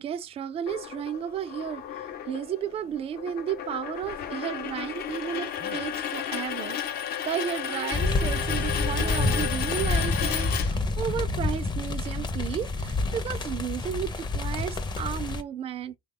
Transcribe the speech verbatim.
Guest struggle is drying over here. Lazy people believe in the power of hair drying even if it takes forever. The hair dryer sits in the corner of the really light overpriced museum piece because using it requires arm movement.